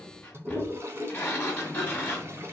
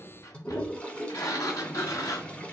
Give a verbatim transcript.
(no speech)